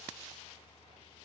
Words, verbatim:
(no speech)